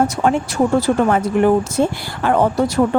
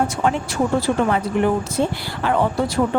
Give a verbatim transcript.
অনেক ছোট ছোট মাছগুলো উঠছে আর অত ছোট